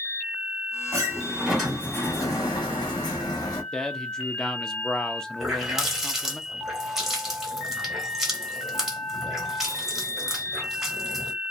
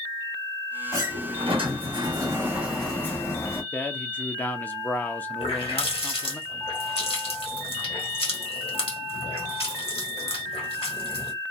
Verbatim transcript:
Dead, he drew down his brows in a way not complimentary.